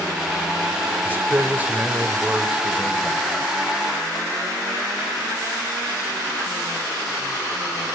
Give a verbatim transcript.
Escreva cinema em Word por